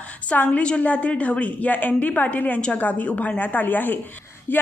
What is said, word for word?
सांगली जिल्ह्यातील ढवळी या N D Patil यांच्या गावी उभारण्यात आली आहे।